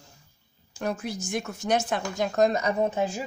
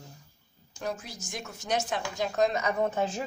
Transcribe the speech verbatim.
Donc lui, il disait qu'au final, ça revient quand même avantageux